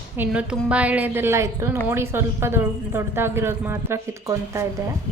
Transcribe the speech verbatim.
ಇನ್ನು ತುಂಬ ಎಳೆದೆಲ್ಲ ಇತ್ತು ನೋಡಿ, ಸ್ವಲ್ಪ ದೊಡ್ಡ ದೊಡ್ಡದಾಗಿರೋದು ಮಾತ್ರ ಕಿತ್ಕೊತಾ ಇದೆ.